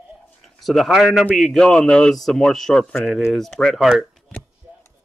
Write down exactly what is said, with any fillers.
So the higher number you go on those, the more short print it is. Bret Hart.